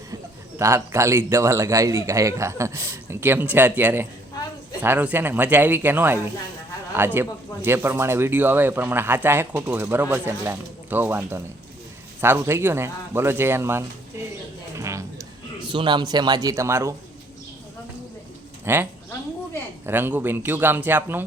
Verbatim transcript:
તાત્કાલિક દવા લગાવી ગાયકા. કેમ છે અત્યારે? સારું છે ને? મજા આવી કે ન આવી? આ જે જે પ્રમાણે વિડીયો આવે એ પ્રમાણે સાચા છે ખોટું છે બરાબર છે એટલે એમ તો વાંધો નહીં. સારું થઈ ગયું ને? બોલો જય હનુમાન. શું નામ છે માજી તમારું? હે રંગુબેન. રંગુબેન કયું ગામ છે આપનું?